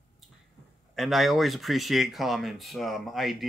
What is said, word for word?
And I always appreciate comments, um, ideas.